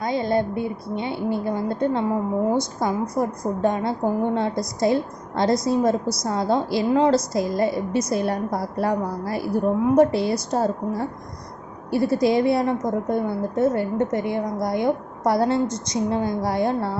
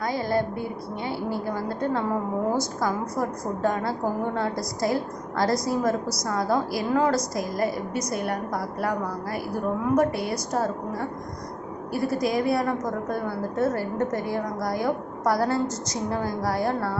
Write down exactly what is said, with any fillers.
Hi, எல்லாம் எப்படி இருக்கீங்க? இன்றைக்கி வந்துட்டு நம்ம மோஸ்ட் கம்ஃபர்ட் ஃபுட்டான கொங்கு நாட்டு ஸ்டைல் அரிசியும் பருப்பு சாதம் என்னோடய ஸ்டைலில் எப்படி செய்யலான்னு பார்க்கலாம் வாங்க. இது ரொம்ப டேஸ்ட்டாக இருக்குங்க. இதுக்கு தேவையான பொருட்கள் வந்துட்டு ரெண்டு பெரிய வெங்காயம், பதினஞ்சு சின்ன வெங்காயம், நான்